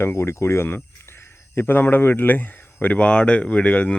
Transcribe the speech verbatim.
കൂടി കൂടി വന്നു. ഇപ്പോൾ നമ്മുടെ വീട്ടിൽ ഒരുപാട് വീടുകളിൽ